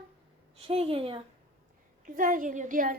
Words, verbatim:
şey geliyor. Güzel geliyor diğer.